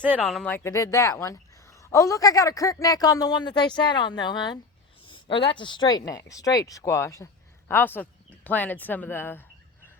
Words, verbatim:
sit on them like they did that one. Oh, look, I got a crook neck on the one that they sat on, though, hon. Or that's a straight neck, straight squash. I also planted some of the